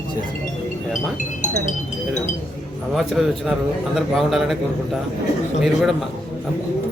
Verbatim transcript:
ఏమ్మా అమావాస్య రోజు వచ్చినారు, అందరూ బాగుండాలని కోరుకుంటా. మీరు కూడా